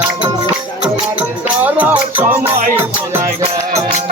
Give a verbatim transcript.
সময়